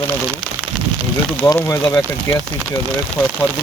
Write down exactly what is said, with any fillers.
না করুন, যেহেতু গরম হয়ে যাবে একটা গ্যাস সৃষ্টি হয়ে যাবে, খড়গুলো